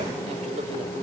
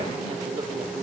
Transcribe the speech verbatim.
(no speech)